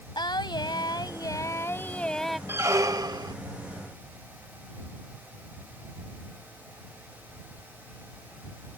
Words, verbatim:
Oh yeah, yeah, yeah.